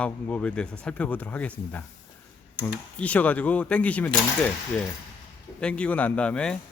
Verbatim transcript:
방법에 대해서 살펴보도록 하겠습니다. 끼셔가지고 당기시면 되는데, 예, 당기고 난 다음에